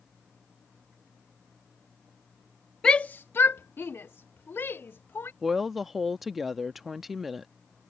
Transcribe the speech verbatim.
Mister Penis, please point. Boil the whole together twenty minutes.